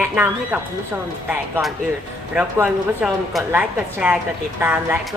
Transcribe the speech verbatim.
แนะนำให้กับคุณผู้ชมแต่ก่อนอื่นรบกวนคุณผู้ชมกดไลค์กดแชร์กดติดตามและ